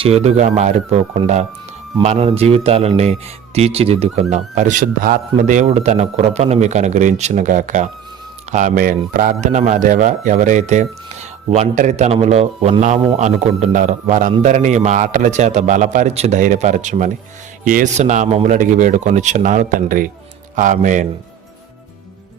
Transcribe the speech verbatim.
చేదుగా మారిపోకుండా మన జీవితాలని తీర్చిదిద్దుకుందాం. పరిశుద్ధాత్మదేవుడు తన కృపను మీకు అనుగ్రహించునుగాక. ఆమేన్. ప్రార్థన. మా దేవ, ఎవరైతే ఒంటరితనంలో ఉన్నాము అనుకుంటున్నారో వారందరినీ మాటల చేత బలపరిచి ధైర్యపరచమని యేసు నామములో అడిగి వేడుకొనుచున్నాను తండ్రి. ఆమేన్.